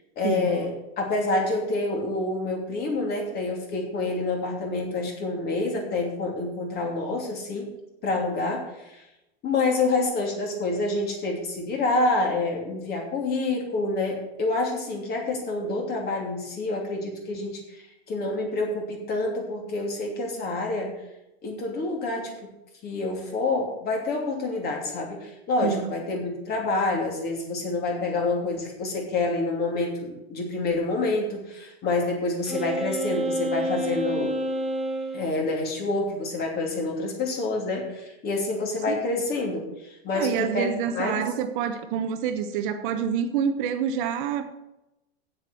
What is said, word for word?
Sim. Eh, apesar de eu ter o o meu primo, né, que daí eu fiquei com ele no apartamento acho que um mês até encon encontrar o nosso, assim, para alugar, mas o restante das coisas a gente teve que se virar, eh, enviar currículo, né. Eu acho, assim, que a questão do trabalho em si, eu acredito que a gente que não me preocupe tanto, porque eu sei que essa área, em todo lugar, tipo, que eu for, vai ter oportunidade, sabe. Lógico, Sim. vai ter muito trabalho, às vezes você não vai pegar uma coisa que você quer ali no momento de primeiro momento, mas depois você vai crescendo, você vai fazendo, eh, network, você vai conhecendo outras pessoas, né, e assim você vai Sim. crescendo. Não, Mas o e que às vezes pega essa área mais você pode como você disse, você já pode vir com o emprego já